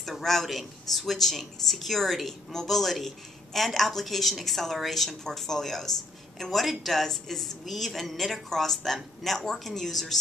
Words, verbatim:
The routing, switching, security, mobility, and application acceleration portfolios. And what it does is weave and knit across them network and user